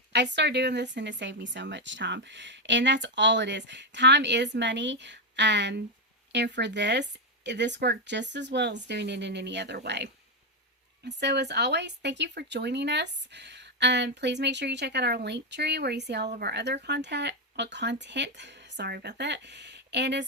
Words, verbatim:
I started doing this and it saved me so much time. And that's all it is. Time is money. Um, and for this, this worked just as well as doing it in any other way. So as always, thank you for joining us. Um, please make sure you check out our link tree where you see all of our other content, uh, content. Sorry about that. And as